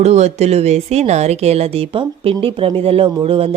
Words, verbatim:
మూడు ఒత్తులు వేసి నారికేల దీపం పిండి ప్రమిదలో మూడు వందల